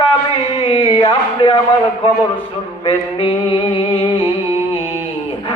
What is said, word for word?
আমি আপনি আমার খবর শুনবেননি।